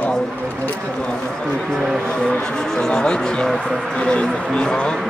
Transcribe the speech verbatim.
Lawaiki.